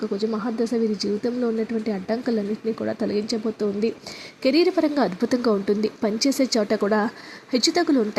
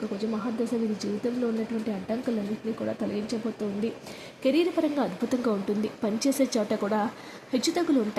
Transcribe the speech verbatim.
కుజ మహాదశ వీరి జీవితంలో ఉన్నటువంటి అడ్డంకులన్నింటినీ కూడా తొలగించబోతుంది. కెరీర్ పరంగా అద్భుతంగా ఉంటుంది. పనిచేసే చోట కూడా హెచ్చుతగ్గులు ఉంటాయి.